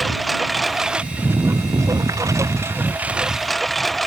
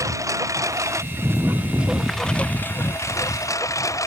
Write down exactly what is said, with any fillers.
(no speech)